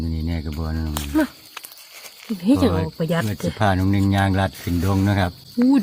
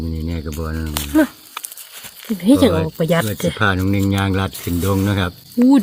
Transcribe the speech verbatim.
นี่แน่กระบอกนึงเฮ้ยจะออกประหยัดเกิดผ้านุ่งนิ่งยางรัดขึ้นดงนะครับ